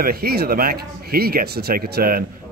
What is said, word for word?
Whoever he's at the back, he gets to take a turn.